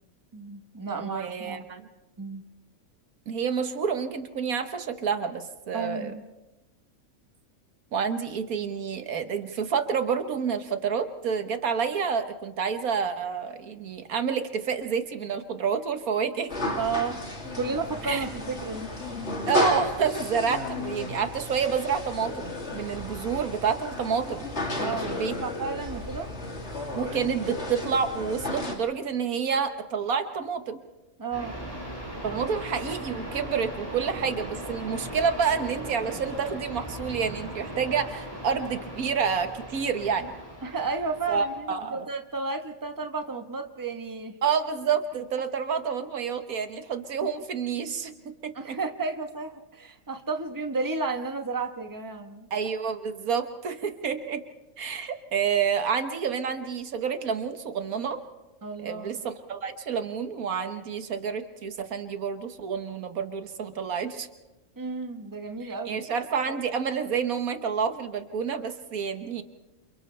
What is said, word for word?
لا ما اعرفها. آه، مم. هي مشهورة، ممكن تكوني عارفة شكلها بس. اه. آه، وعندي ايه تاني؟ آه، في فترة برضو من الفترات جت عليا كنت عايزة آه، يعني اعمل اكتفاء ذاتي من الخضروات والفواكه. اه كلنا فكرنا في الفكرة دي. اه زرعت، يعني قعدت شوية بزرع طماطم من البذور بتاعت الطماطم اللي في اه بتطلع البيت. فعلا وكده. وكانت بتطلع، ووصلت لدرجة ان هي طلعت طماطم. اه. طماطم حقيقي وكبرت وكل حاجة. بس المشكلة بقى ان انتي علشان تاخدي محصول، يعني انتي محتاجة ارض كبيرة كتير يعني. ايوه ف فعلا يعني بت- طلعت لي تلات اربع طماطمات يعني. اه بالظبط، تلات اربع طماطميات يعني تحطيهم في النيش. ايوه صح. احتفظ بيهم دليل على ان انا زرعت يا جماعة. ايوه بالظبط. آه، عندي كمان، عندي شجرة ليمون صغننة. آه، الله. لسه ما طلعتش ليمون. وعندي شجرة يوسفندي برضو صغنونة، برضو لسه ما طلعتش. امم ده جميل قوي. يعني مش عارفة عندي امل ازاي ان هم يطلعوا في البلكونة، بس يعني